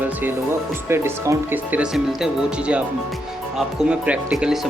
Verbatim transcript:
cell होगा उस पर डिस्काउंट किस तरह से मिलते हैं वो चीज़ें आप आपको मैं प्रैक्टिकली